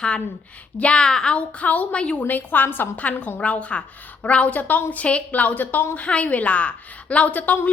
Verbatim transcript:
พันธ์อย่าเอาเขามาอยู่ในความสัมพันธ์ของเราค่ะเราจะต้องเช็คเราจะต้องให้เวลาเราจะต้อง